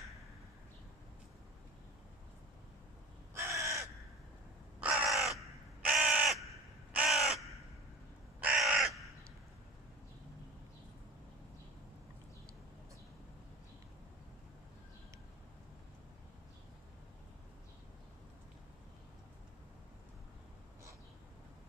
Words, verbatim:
(no speech)